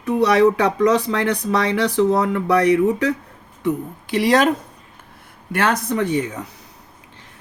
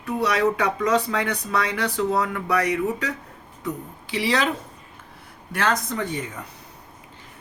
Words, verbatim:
To iota plus minus minus one by root two. Clear, ध्यान से समझिएगा।